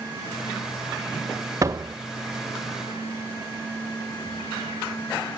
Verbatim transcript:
(no speech)